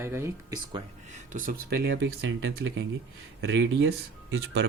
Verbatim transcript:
आएगा एक स्क्वायर। तो सबसे पहले आप एक सेंटेंस लिखेंगे, रेडियस इज